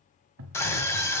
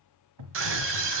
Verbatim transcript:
(no speech)